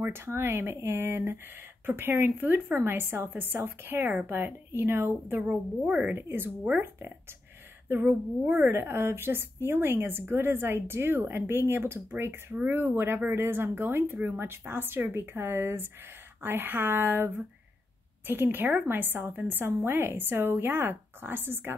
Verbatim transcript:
more time in preparing food for myself as self-care, but you know, the reward is worth it. The reward of just feeling as good as I do and being able to break through whatever it is I'm going through much faster because I have taken care of myself in some way. So yeah, classes got